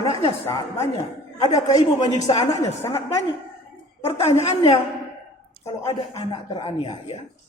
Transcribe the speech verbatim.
Anaknya sangat banyak. Adakah ibu menyiksa anaknya? Sangat banyak. Pertanyaannya, kalau ada anak teraniaya,